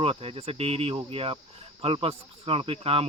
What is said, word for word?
जरूरत है, जैसे डेयरी हो गया, फल प्रसंस्करण पे काम